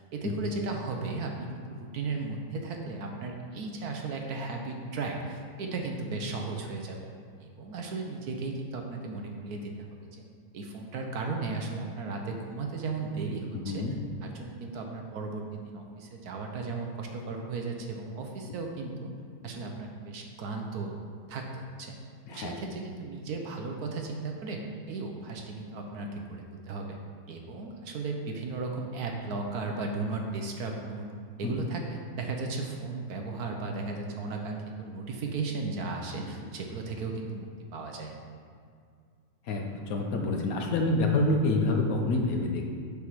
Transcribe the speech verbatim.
এতে করে যেটা হবে আপনি রুটিনের মধ্যে থাকলে আপনার এই যে আসলে একটা হ্যাবিট ট্র্যাক এটা কিন্তু বেশ সহজ হয়ে যাবে। এবং আসলে নিজেকেই কিন্তু আপনাকে মনে করিয়ে দিতে হবে যে এই ফোনটার কারণে আসলে আপনার রাতে ঘুমাতে যেমন দেরি হচ্ছে, তার জন্য কিন্তু আপনার পরবর্তী দিন অফিসে যাওয়াটা যেমন কষ্টকর হয়ে যাচ্ছে এবং অফিসেও কিন্তু আসলে আপনার বেশ ক্লান্ত থাকতে হচ্ছে। সেই হ্যাঁ, ক্ষেত্রে কিন্তু নিজের ভালোর কথা চিন্তা করে এই অভ্যাসটি কিন্তু আপনাকে করে তুলতে হবে। এবং আসলে বিভিন্ন রকম অ্যাপ লকার বা ডু নট ডিস্টার্ব মোড এগুলো থাকলে দেখা যাচ্ছে ফোন ব্যবহার বা দেখা যাচ্ছে অনাকাঙ্ক্ষিত নোটিফিকেশন যা আসে সেগুলো থেকেও কিন্তু মুক্তি পাওয়া যায়। হ্যাঁ, চমৎকার বলেছেন। আসলে আমি ব্যাপারগুলোকে এইভাবে কখনোই ভেবে দেখিনি।